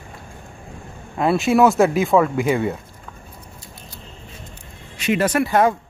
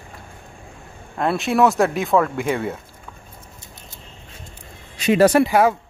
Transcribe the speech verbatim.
and she knows the default behavior. She doesn't have